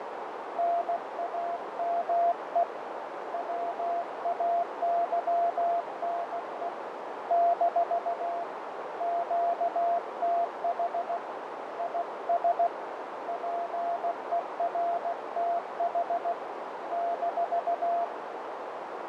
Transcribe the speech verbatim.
(no speech)